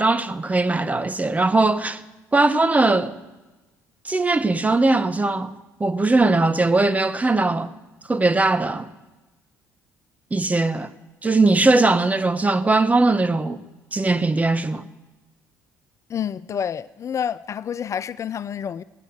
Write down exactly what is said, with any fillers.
商场可以买到一些，然后官方的纪念品商店好像我不是很了解，我也没有看到特别大的一些，就是你设想的那种像官方的那种纪念品店是吗？嗯，对，那啊，估计还是跟他们那种